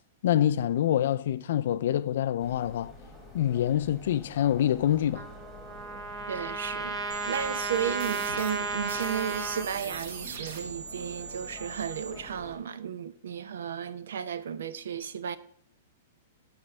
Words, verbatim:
那你想，如果要去探索别的国家的文化的话，语言是最强有力的工具吧？对，是。那所以你现你现在西班牙语学的已经就是很流畅了嘛？你你和你太太准备去西班牙？